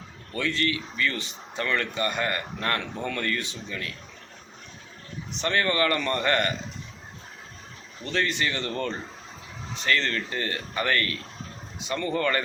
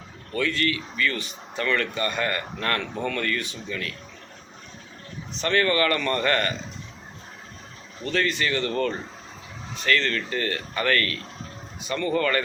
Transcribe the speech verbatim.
YG views தமிழுக்காக நான் முகமது யூசுப் கனி. சமீப காலமாக உதவி செய்வது போல் செய்துவிட்டு அதை சமூக வலை